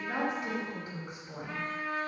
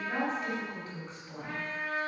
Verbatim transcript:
That's difficult to explain.